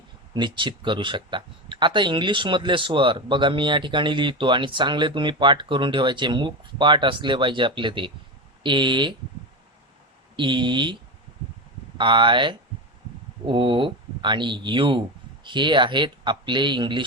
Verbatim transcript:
निश्चित करू शकता। आता इंग्लिशमधले स्वर बघा मी या ठिकाणी लिहितो आणि चांगले तुम्ही पाठ करून ठेवायचे, मुख पाठ असले पाहिजे आपले ते। ए ई आय ओ आणि यू हे आहेत आपले इंग्लिश